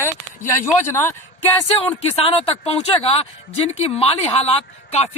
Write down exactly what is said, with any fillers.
यह योजना कैसे उन किसानों तक पहुंचेगा जिनकी माली हालात काफी